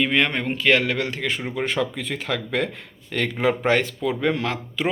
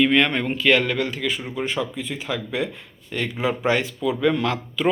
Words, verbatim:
Premium এবং care level থেকে শুরু করে সব কিছুই থাকবে। এগুলোর প্রাইস পড়বে মাত্র